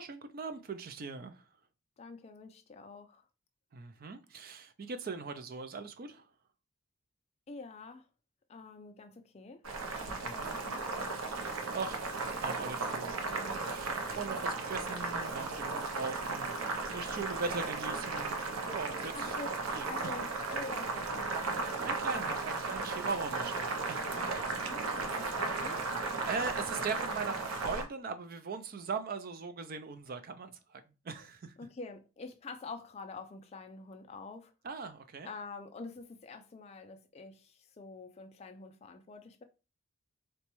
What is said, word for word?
Schönen guten Abend wünsche ich dir. Danke, wünsche ich dir auch. Mhm. Wie geht's dir denn heute so? Ist alles gut? Ja, ähm, ganz okay. Ach, auch alles gut. Vorhin noch was gegessen, nach dem Einkaufen, das schöne Wetter genießen. Ja, und jetzt geht's. Ein kleiner, ein kleiner Chihuahua-Mischling. Äh, es ist der mit meiner Freundin, aber wir wohnen zusammen, also so gesehen unser, kann man sagen. Okay, ich passe auch gerade auf 'n kleinen Hund auf. Ah, okay. Ähm, und es ist das erste Mal, dass ich so für 'n kleinen Hund verantwortlich bin.